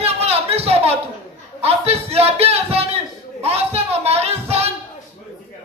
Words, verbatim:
On a mis sur bateau. Artiste, il y a bien les amis. Ancien Marie-San.